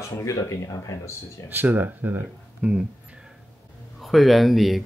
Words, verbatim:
充裕的给你安排你的时间。是的，是的，嗯，会员里